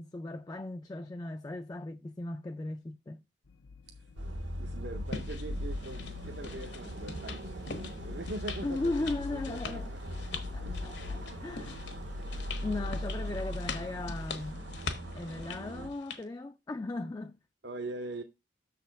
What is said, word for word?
Super pancho lleno de salsas riquísimas que te elegiste. Super pancho, ¿qué, qué, qué te refieres con super pancho? No, yo prefiero que te me caiga el helado, creo. Oye, oye, oye.